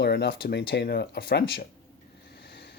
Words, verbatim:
enough to maintain a, a friendship.